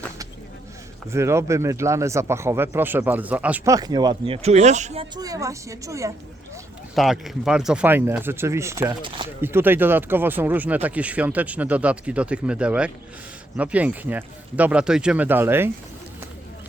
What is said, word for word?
Wyroby mydlane zapachowe, proszę bardzo. Aż pachnie ładnie. Czujesz? No, ja czuję właśnie, czuję. Tak, bardzo fajne, rzeczywiście. I tutaj dodatkowo są różne takie świąteczne dodatki do tych mydełek. No pięknie. Dobra, to idziemy dalej.